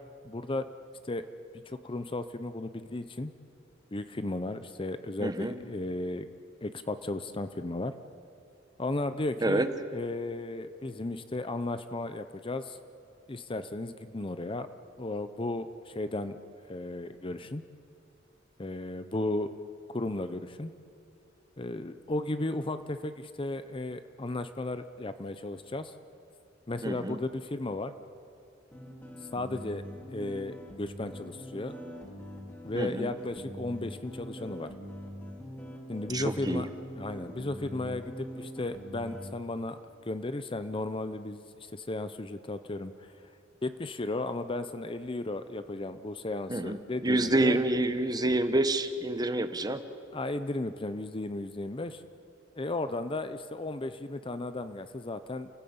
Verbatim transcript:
burada işte birçok kurumsal firma bunu bildiği için büyük firmalar, işte özellikle hı hı. E, expat çalıştıran firmalar. Onlar diyor ki evet. e, bizim işte anlaşma yapacağız. İsterseniz gidin oraya. O, bu şeyden e, görüşün. E, bu kurumla görüşün. E, o gibi ufak tefek işte e, anlaşmalar yapmaya çalışacağız. Mesela hı hı. burada bir firma var. Sadece e, göçmen çalıştırıyor. Ve hı hı. yaklaşık on beş bin çalışanı var. Şimdi biz Çok o firma, iyi. aynen biz o firmaya gidip işte ben sen bana gönderirsen normalde biz işte seans ücreti atıyorum yetmiş euro ama ben sana elli euro yapacağım bu seansı. yüzde yirmi, yüzde yirmi beş indirim yapacağım. Ha, indirim yapacağım yüzde yirmi, yüzde yirmi beş. E oradan da işte on beş yirmi tane adam gelse zaten